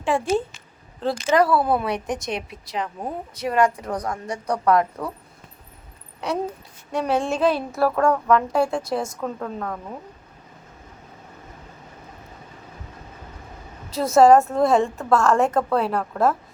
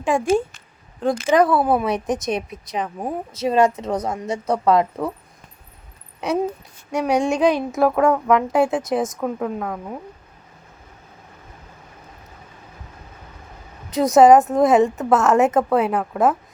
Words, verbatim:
అది రుద్రహోమం అయితే చేపించాము శివరాత్రి రోజు అందరితో పాటు. అండ్ నేను మెల్లిగా ఇంట్లో కూడా వంట అయితే చేసుకుంటున్నాను. చూసారా, అసలు హెల్త్ బాగాలేకపోయినా కూడా